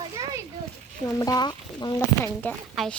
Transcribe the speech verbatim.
നമ്മുടെ ഞങ്ങളുടെ ഫ്രണ്ട് ഐഷ